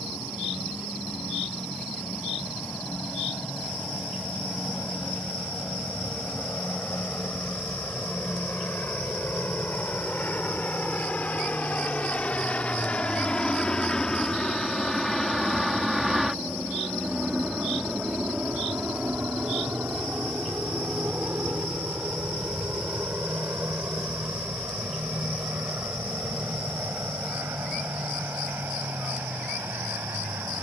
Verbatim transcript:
(no speech)